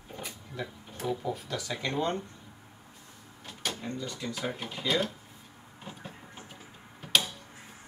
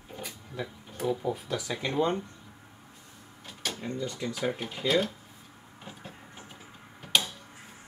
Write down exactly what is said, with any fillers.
the top of the second one and just insert it here.